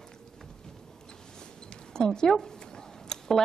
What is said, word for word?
Thank you.